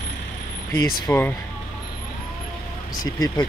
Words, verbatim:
peaceful. You see people